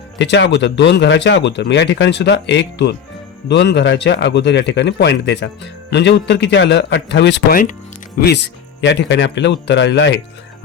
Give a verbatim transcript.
त्याच्या अगोदर दोन घराच्या अगोदर, मग या ठिकाणी सुद्धा एक दोन दोन घराच्या अगोदर या ठिकाणी पॉईंट द्यायचा. म्हणजे उत्तर किती आलं? अठ्ठावीस पॉईंट वीस या ठिकाणी आपल्याला उत्तर आलेलं आहे.